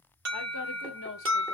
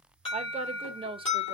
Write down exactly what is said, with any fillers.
I've got a good nose for